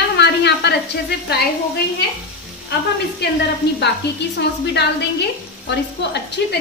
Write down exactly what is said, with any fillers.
हमारी यहाँ पर अच्छे से फ्राई हो गई है। अब हम इसके अंदर अपनी बाकी की सॉस भी डाल देंगे और इसको अच्छी तरीके